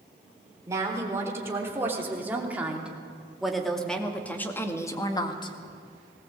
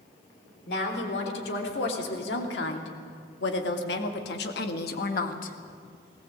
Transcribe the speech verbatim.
Now he wanted to join forces with his own kind, whether those men were potential enemies or not.